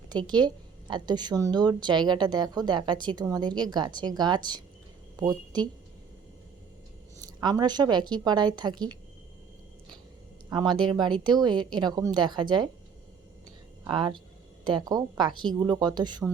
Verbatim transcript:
থেকে এত সুন্দর জায়গাটা দেখো, দেখাচ্ছি তোমাদেরকে। গাছে গাছ ভর্তি। আমরা সব একই পাড়ায় থাকি, আমাদের বাড়িতেও এরকম দেখা যায়। আর দেখো পাখিগুলো কত সুন্দর।